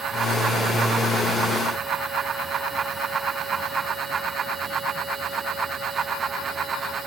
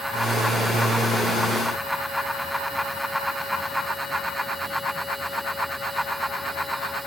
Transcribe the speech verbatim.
(no speech)